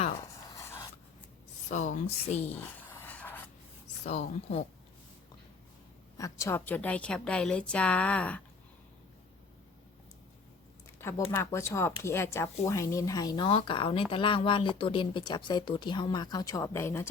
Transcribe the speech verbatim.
สองสี่สองหกมักชอบจดได้แคปได้เลยจ้าถ้าบ่มักบ่ชอบที่แอดจับคู่ให้เน้นให้เนาะก็เอาในตารางว่านหรือตัวเด่นไปจับใส่ตัวที่เฮามักเฮาชอบได้เนาะจ้ะ